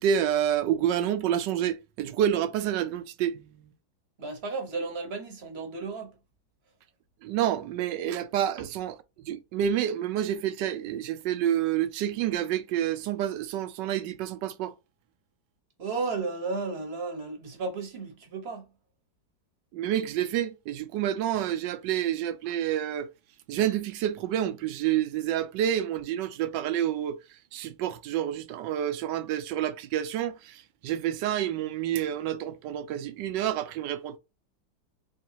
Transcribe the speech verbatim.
euh, au gouvernement pour la changer. Et du coup, elle n'aura pas sa carte d'identité. Bah, c'est pas grave, vous allez en Albanie, c'est en dehors de l'Europe. Non, mais elle n'a pas son. du- Mais, mais, mais moi, j'ai fait le, che- j'ai fait le, le checking avec euh, son, pas- son, son I D, pas son passeport. Oh là là là là là. Mais c'est pas possible, tu peux pas. Mais mec, je l'ai fait. Et du coup, maintenant, euh, j'ai appelé, j'ai appelé, euh, je viens de fixer le problème. En plus, j'ai- je les ai appelés. Ils m'ont dit non, tu dois parler au support, genre juste euh, sur un, sur l'application. J'ai fait ça. Ils m'ont mis euh, en attente pendant quasi une heure. Après, ils me répondent